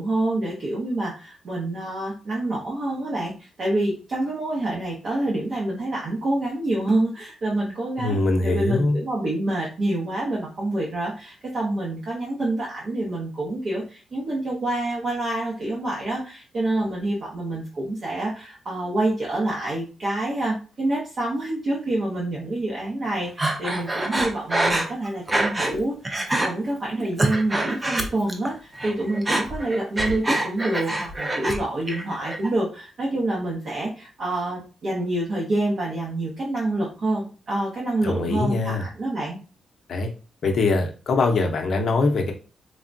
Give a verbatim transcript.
hơn để, kiểu như mà, mình, ờ, năng nổ hơn á bạn. Tại vì trong cái mối quan hệ này tới thời điểm này mình thấy là ảnh cố gắng nhiều hơn là mình cố gắng, Ừm, mình tại vì mình, hiểu. kiểu mà, bị mệt nhiều quá về mặt công việc rồi á, cái xong mình có nhắn tin với ảnh thì mình cũng, kiểu, nhắn tin cho qua qua loa thôi, kiểu giống vậy đó. Cho nên là mình hy vọng là mình cũng sẽ, ờ, quay trở lại cái, a, cái nếp sống trước khi mà mình nhận cái dự án này, thì mình cũng hy vọng là mình có thể là tranh thủ những cái khoảng thời gian nghỉ trong tuần á, thì tụi mình cũng có thể gặp nhau đôi chút cũng được, hoặc là, kiểu, gọi điện thoại cũng được. Nói chung là mình sẽ, ờ, dành nhiều thời gian và dành nhiều cái năng lực hơn ờ, cái năng Đồng lượng ý hơn cho nha. ảnh á bạn. Đấy, vậy thì, ờ, có bao giờ bạn đã nói về cái